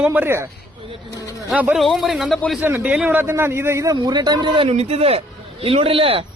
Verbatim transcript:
ಹೋಗ್ಬರ್ರಿ ಹಾ ಬರ್ರಿ ಹೋಗ್ಬರ್ರಿ ನಂದ police daily ನೋಡತ್ತೀನಿ ನಾನು. ಇದು ಇದು ಮೂರನೇ ಟೈಮ್ ಇದೆ ನೀವು ನಿಂತಿದೆ ಇಲ್ಲಿ ನೋಡ್ರಿ.